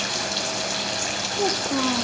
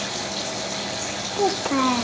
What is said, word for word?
Goodbye.